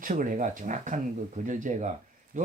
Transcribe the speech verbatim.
측을 해가 정확한 그 거절제가